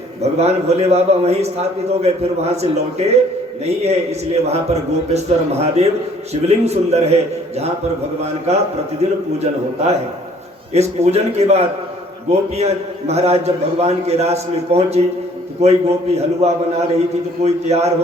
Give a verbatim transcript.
भगवान भोले बाबा वहीं स्थापित हो गए, फिर वहां से लौटे नहीं है, इसलिए वहां पर गोपेश्वर महादेव शिवलिंग सुंदर है, जहां पर भगवान का प्रतिदिन पूजन होता है। इस पूजन के बाद गोपियां महाराज जब भगवान के रास में पहुंची तो कोई गोपी हलवा बना रही थी, तो कोई तैयार हो